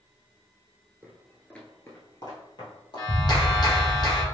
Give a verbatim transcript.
(no speech)